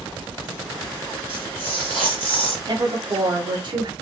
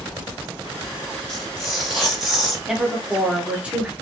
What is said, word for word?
Never before were two